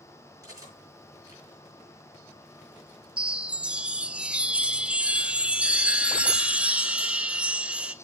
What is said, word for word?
(no speech)